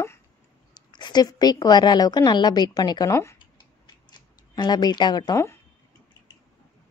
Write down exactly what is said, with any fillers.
Stiff peak வர அளவுக்கு நல்லா பீட் பண்ணிக்கணும். நல்லா பீட் ஆகட்டும்.